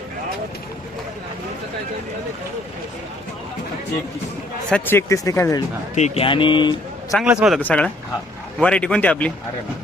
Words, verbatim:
सातशे एकतीस निकाल झाले. ठीक आहे. आणि चांगलाच होता का सगळा? व्हरायटी कोणती आपली?